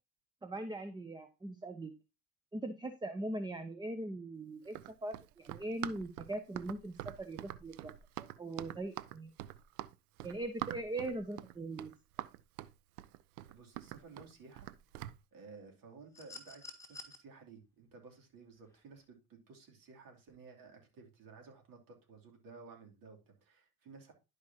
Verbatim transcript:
طب عندي عندي عندي سؤال ليك. انت بتحس عموما يعني ايه ال... ايه السفر، يعني ايه الحاجات اللي ممكن السفر يضيفها لك وقتك او زي يعني، يعني ايه بت... ايه إيه نظرتك للسفر؟ بص، السفر اللي هو سياحة. آه، فهو انت انت عايز تسافر السياحة ليه؟ انت باصص ليه بالظبط؟ في ناس بت- بتبص للسياحة على أساس ان هي اكتيفيتيز، انا عايز اروح اتنطط وازور ده واعمل ده وبتاع. في ناس